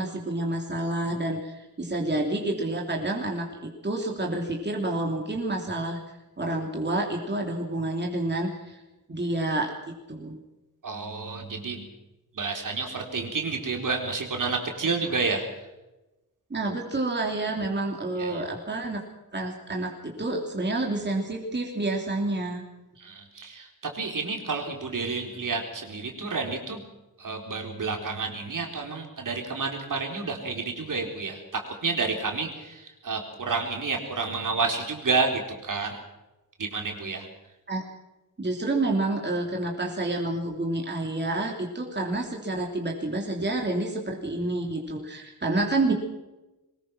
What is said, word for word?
masih punya masalah dan bisa jadi gitu ya, kadang anak itu suka berpikir bahwa mungkin masalah orang tua itu ada hubungannya dengan dia gitu. Oh, jadi bahasanya overthinking gitu ya, buat meskipun anak kecil juga ya? Nah betul lah ya, memang Iya, eh, iya. apa anak anak anak itu sebenarnya lebih sensitif biasanya. Hmm. Tapi ini kalau Ibu Deli lihat sendiri tuh Randy tuh eh, baru belakangan ini atau emang dari kemarin-kemarinnya udah kayak gini juga ya Bu ya? Takutnya dari kami eh, kurang ini ya, kurang mengawasi juga gitu kan. Gimana Bu ya? Nah, justru memang eh, kenapa saya menghubungi ayah itu karena secara tiba-tiba saja Randy seperti ini gitu. Karena kan